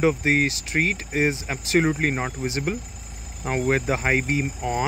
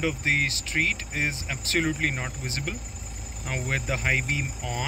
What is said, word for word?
of the street is absolutely not visible now with the high beam on.